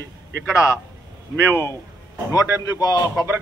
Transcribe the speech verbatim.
ఇక్కడ మేము నూట ఎనిమిది కొబ్బరి